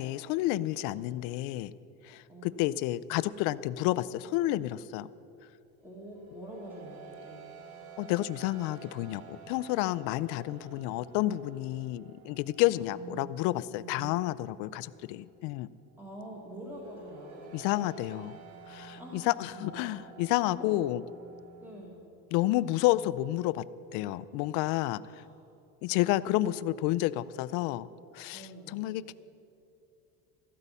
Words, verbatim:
예 손을 내밀지 않는데 그때 이제 가족들한테 물어봤어요. 손을 내밀었어요. 어 뭐라고 하셨나요 그때? 어 "내가 좀 이상하게 보이냐."고 "평소랑 많이 다른 부분이 어떤 부분이 이게 느껴지냐."고 물어봤어요. 당황하더라고요 가족들이. 예. 아 뭐라고 하셨나요? 이상하대요. 이상 아. 이상하고 네. 너무 무서워서 못 물어봤대요. 뭔가 이 제가 그런 모습을 보인 적이 없어서 네. 정말 이게